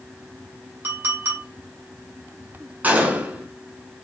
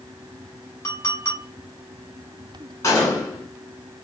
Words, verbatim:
(no speech)